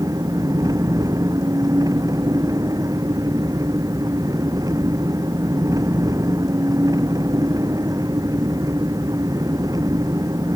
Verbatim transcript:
(no speech)